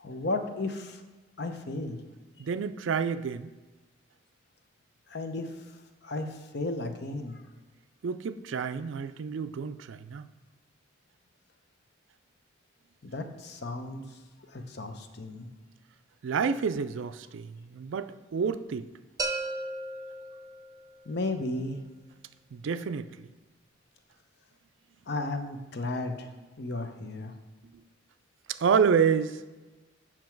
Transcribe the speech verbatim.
What if I fail? Then you try again. And if I fail again? You keep trying until you don't try now. That sounds exhausting. Life is exhausting, but worth it. Maybe Definitely. I am glad you are here. Always.